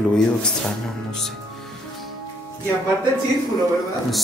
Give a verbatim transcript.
fluido extraño, no sé. Y aparte el círculo, ¿verdad?